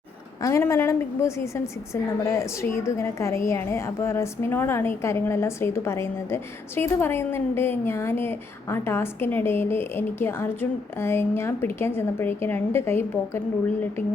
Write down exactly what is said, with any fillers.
അങ്ങനെ Malayalam big boss season സിക്സിൽ നമ്മുടെ ശ്രീതു ഇങ്ങനെ കരയുകയാണ്. അപ്പോൾ റസ്മിനോടാണ് ഈ കാര്യങ്ങളെല്ലാം ശ്രീതു പറയുന്നത്. ശ്രീതു പറയുന്നുണ്ട്, ഞാൻ ആ ടാസ്കിനിടയിൽ എനിക്ക് അർജുൻ ഞാൻ പിടിക്കാൻ ചെന്നപ്പോഴേക്കും രണ്ട് കൈ പോക്കറ്റിൻ്റെ ഉള്ളിലിട്ട്